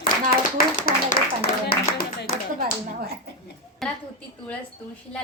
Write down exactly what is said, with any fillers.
नाव खूप छान आहे. सांगायला होती तुळस तुळशीला